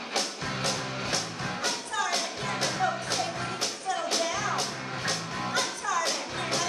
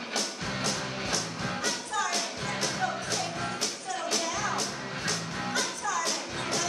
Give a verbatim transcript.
(no speech)